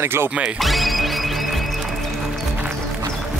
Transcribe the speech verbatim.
En ik loop mee.